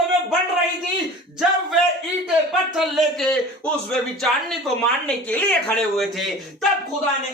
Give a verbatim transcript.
में बन रही थी जब वे ईंटे पत्थर लेके उस व्यभिचारिणी को मारने के लिए खड़े हुए थे, तब खुदा ने